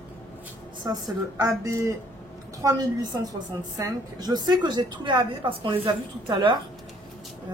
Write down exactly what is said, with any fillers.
Ça, c'est le A B trois mille huit cent soixante-cinq. Je sais que j'ai tous les A B parce qu'on les a vus tout à l'heure.